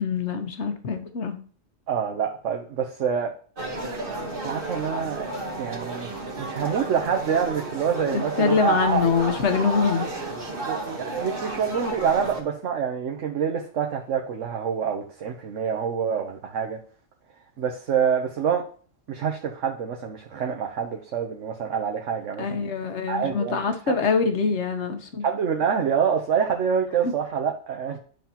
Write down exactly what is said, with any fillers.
إمم، لأ مش عارفاه بصراحة. آه، لأ، ف بس أنتِ عارفة إن أنا يعني مش هاموت لحد يعني مش اللي هو زي مثلًا اللي هو اتكلم أ عنه، مش مجنون بيه. يعني مش مش مجنون بيه، يعني أنا ب باسمع يعني يمكن الplaylist بتاعتي هتلاقيها كلّها هو أو تسعين في المِيّة هو والّا حاجة، بس بس اللي هو مش هاشتم حد مثلًا، مش هاتخانق مع حد بسبب إنه مثلًا قال عليه حاجة مثلًا، أيوه، أيوه، مش عادي يعني مش متعصب حد أوي ليه يعني أقصد. حد من أهلي آه، أصل أي حد يعمل كده الصراحة لأ يعني.